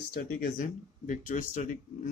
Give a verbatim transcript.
static agent, vector static